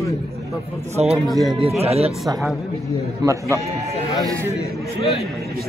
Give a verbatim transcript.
صور مزيان ديال التعليق الصحفي مزيان ما تضق